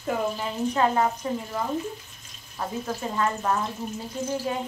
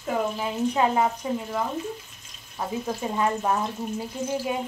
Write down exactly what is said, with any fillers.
तो मैं इंशाल्लाह आपसे मिलवाऊंगी। अभी तो फ़िलहाल बाहर घूमने के लिए गए हैं।